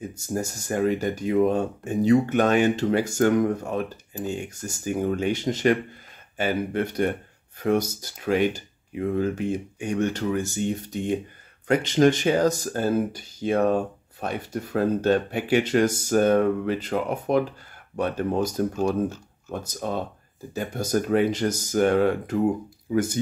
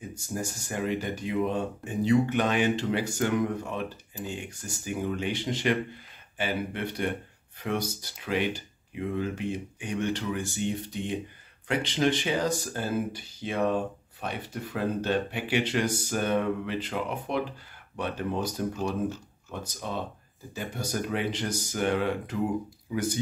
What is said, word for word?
it's necessary that you are a new client to Maxim without any existing relationship, and with the first trade you will be able to receive the fractional shares, and here are five different uh, packages uh, which are offered, but the most important, what are the deposit ranges uh, to receive